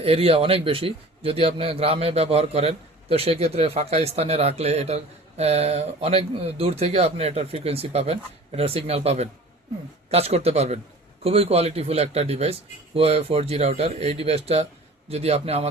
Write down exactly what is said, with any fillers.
Area অনেক বেশি। যদি আপনি গ্রামে ব্যবহার করেন তো সেক্ষেত্রে ফাঁকা স্থানে রাখলে এটা অনেক দূর থেকে আপনি এটার ফ্রিকোয়েন্সি পাবেন, এটার সিগন্যাল পাবেন, কাজ করতে পারবেন। খুবই কোয়ালিটিফুল একটা device Huawei four G router. এই ডিভাইসটা যদি আপনি আমাদের